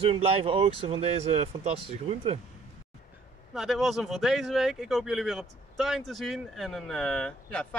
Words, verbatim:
blijven oogsten van deze fantastische groenten. Nou, dit was hem voor deze week. Ik hoop jullie weer op de tuin te zien en een uh, ja,